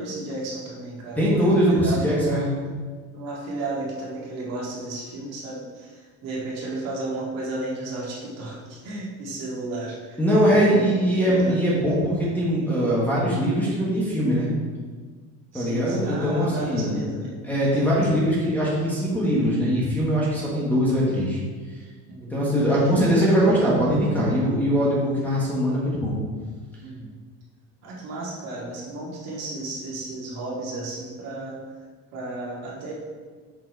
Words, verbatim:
Percy Jackson também, cara. Tem todas do Percy Jackson, né? Um afilhado aqui também que ele gosta desse filme, sabe? De repente ele faz alguma coisa além de usar o TikTok e celular. Não é, e, e é, e é bom porque tem uh, vários livros que não tem filme, né? Tá ligado? Sim, então, assim, é, tem vários livros que eu acho que tem cinco livros, né? E filme eu acho que só tem dois ou é três. Então, assim, com certeza ele vai gostar, pode indicar. E o, e o audiobook Narração Humana é muito bom. Ah, que massa, cara. Mas que bom que tu tem esses, esses hobbies assim pra, pra até